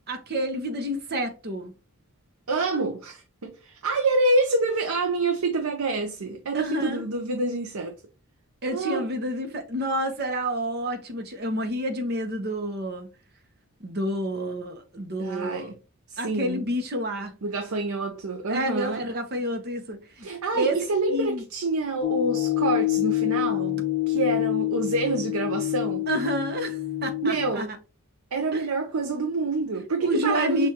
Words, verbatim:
Aquele Vida de Inseto. Amo! Ai, era isso a minha fita V H S. Era a fita do, do Vida de Inseto. Eu ah. tinha Vida de Inseto. Nossa, era ótimo. Eu morria de medo do... Do... do Ai, aquele bicho lá. Do gafanhoto. Uhum. É, não, era o gafanhoto, isso. Ah, Esse... e você lembra que tinha os cortes no final? Que eram os erros de gravação? Aham. Uhum. Meu, era a melhor coisa do mundo. Porque o que Johnny...